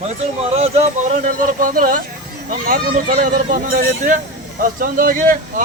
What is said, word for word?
ಮೈಸೂರು ಮಹಾರಾಜ ಮಹಾರಾಣಿ ಹೇಳ್ದಾರಪ್ಪ ಅಂದ್ರೆ ನಮ್ಮ ನಾಲ್ಕು ನೂರು ಸಲ ಹೇಳ್ದಾರಪ್ಪ ಅನ್ನೋದು ಆಗೈತಿ. ಅಷ್ಟು ಚಂದಾಗಿ